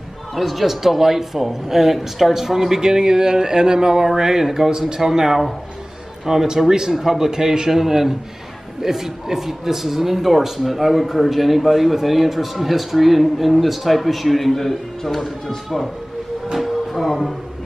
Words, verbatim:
is just delightful, and it starts from the beginning of the N M L R A and it goes until now. Um, it's a recent publication, and if you, if you, this is an endorsement, I would encourage anybody with any interest in history and in this type of shooting to, to look at this book. Um,